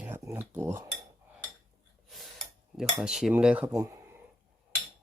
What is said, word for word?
ครับเนื้อปูเดี๋ยวขอชิมเลยครับผม